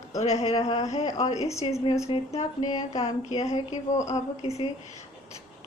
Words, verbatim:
रह रहा है और इस चीज़ में उसने इतना अपने काम किया है कि वो अब किसी